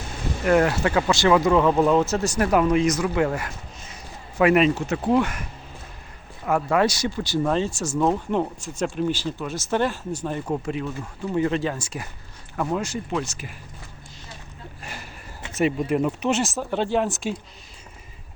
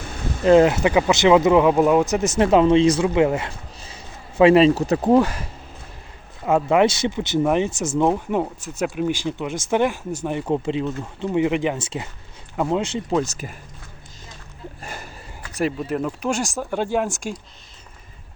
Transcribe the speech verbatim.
е, така паршива дорога була. Оце десь недавно її зробили. Файненьку таку. А далі починається знову, ну це, це приміщення теж старе, не знаю якого періоду, думаю радянське, а може і польське. Цей будинок теж радянський.